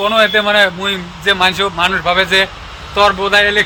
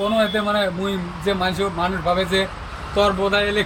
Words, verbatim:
কোনো এতে মানে মুই যে মানুষ মানুষ ভাবে যে তোর বোধহয় এলে